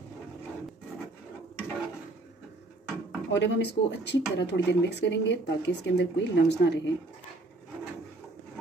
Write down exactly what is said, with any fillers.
और अब हम इसको अच्छी तरह थोड़ी देर मिक्स करेंगे ताकि इसके अंदर कोई लम्स ना रहे।